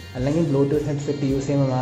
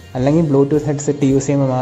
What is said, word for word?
അല്ലെങ്കിൽ Bluetooth headset use ചെയ്യുമ്പോൾ